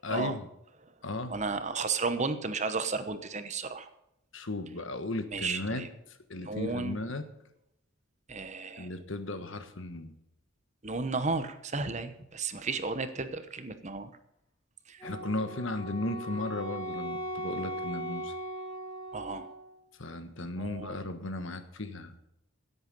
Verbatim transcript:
ايوه. اه اه. وانا خسران بونت، مش عايز اخسر بونت تاني الصراحة. شوف بقى، قول ماشي طيب. الكلمات اللي تيجي في نون. دماغك اللي آه بتبدأ بحرف النون. نون نهار سهلة اهي، بس مفيش اغنية بتبدأ بكلمة نهار. احنا كنا واقفين عند النون في مرة برضو لما كنت بقول لك الناموسة. اه. فانت النون بقى نون. ربنا معاك فيها.